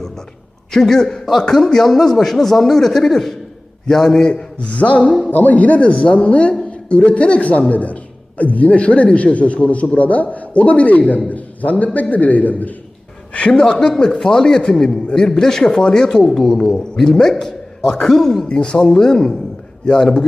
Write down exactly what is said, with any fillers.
Çünkü akıl yalnız başına zannı üretebilir. Yani zan, ama yine de zannı üreterek zanneder. Yine şöyle bir şey söz konusu burada. O da bir eylemdir. Zannetmek de bir eylemdir. Şimdi akletmek faaliyetinin bir bileşke faaliyet olduğunu bilmek, akıl insanlığın, yani bugün